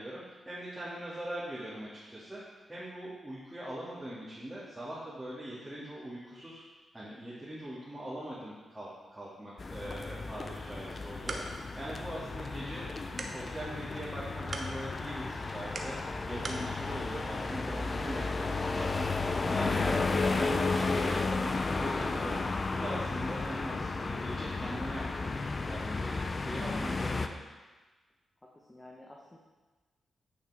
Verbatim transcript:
Hem de kendime zarar veriyorum açıkçası. Hem bu uykuyu alamadığım için de sabah da böyle yeterince uykusuz, hani, yeterince uykumu alamadım kalk kalkmak, eee, tabiri caizse oluyor. Yani, bu aslında gece sosyal medyaya bakmadan böyle bir buçuk saatte yapılmış oluyor. Aslında bu da aslında gece kendime yaptığım, yani, uykuyu almadığım. Haklısın. Yani, aslın